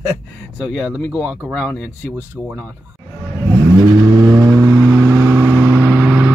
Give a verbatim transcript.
So yeah, let me go walk around and see what's going on.